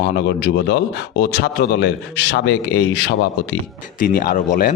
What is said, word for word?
মহানগর যুবদল ও ছাত্রদলের সাবেক এই সভাপতি। তিনি আরও বলেন,